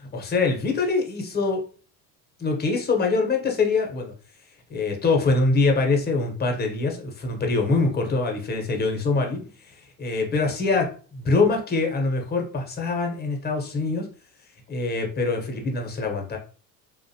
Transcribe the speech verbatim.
O sea, el Vítole hizo, lo que hizo mayormente sería, bueno, eh, todo fue en un día, parece, un par de días, fue en un periodo muy, muy corto, a diferencia de Johnny Somali, eh, pero hacía bromas que a lo mejor pasaban en Estados Unidos, eh, pero en Filipinas no se la aguanta.